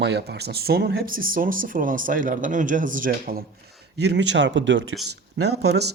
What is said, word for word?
yaparsın. Sonun hepsi sonu sıfır olan sayılardan önce hızlıca yapalım. yirmi çarpı dört yüz. Ne yaparız?